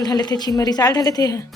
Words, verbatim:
ढले थे, छिमरी साल ढले थे।